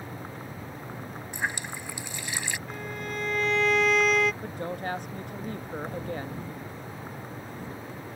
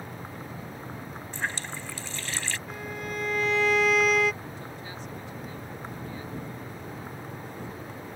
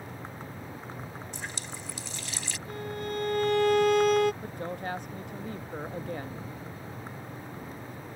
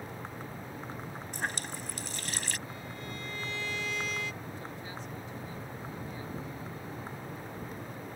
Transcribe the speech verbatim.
But don't ask me to leave her again.